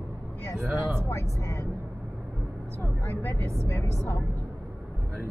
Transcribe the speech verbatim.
Yes, yeah. That's White's hand. So I bet it's very soft.